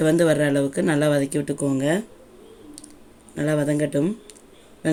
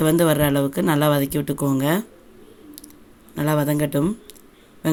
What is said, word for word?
வந்து வர்ற அளவுக்கு நல்லா வதக்கி விட்டுக்கோங்க. நல்லா வதங்கட்டும்.